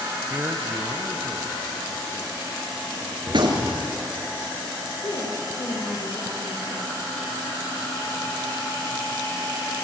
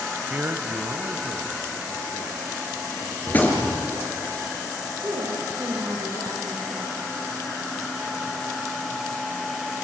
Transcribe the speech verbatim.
Here, you always will.